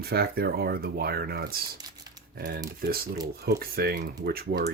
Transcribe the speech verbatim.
In fact, there are the wire nuts and this little hook thing, which were